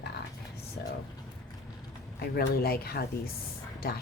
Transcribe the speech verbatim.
back. So I really like how these